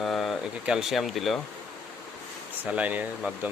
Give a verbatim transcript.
একে ক্যালসিয়াম দিল স্যালাইনের মাধ্যমে।